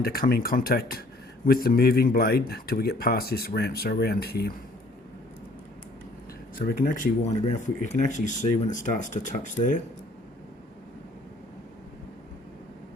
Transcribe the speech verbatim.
to come in contact with the moving blade till we get past this ramp, so around here. So we can actually wind it around. You can actually see when it starts to touch there.